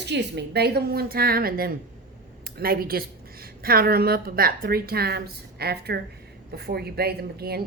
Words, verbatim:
excuse me, bathe them one time and then maybe just powder them up about three times after, before you bathe them again.